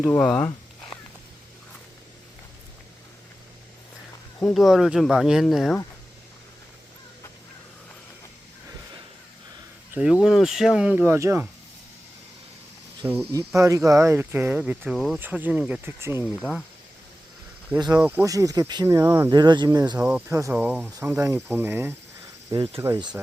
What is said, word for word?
홍두화 홍두화를 좀 많이 했네요. 자, 요거는 수양 홍두화죠. 저 이파리가 이렇게 밑으로 쳐지는 게 특징입니다. 그래서 꽃이 이렇게 피면 늘어지면서 펴서 상당히 봄에 메리트가 있어요.